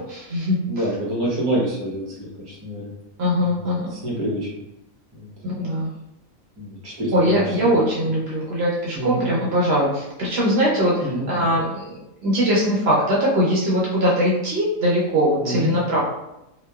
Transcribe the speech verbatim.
Да, вот он ночью ноги сводил целиком, честно говоря. Ага, ага. С непривычки. Вот. Ну да. М, четыре с Ой, я половиной я часа. очень люблю гулять пешком, Мгм. прям обожаю. Причем, знаете, вот, Мгм. а, м, интересный факт, да, такой, если вот куда-то идти далеко, вот Мгм. целенаправ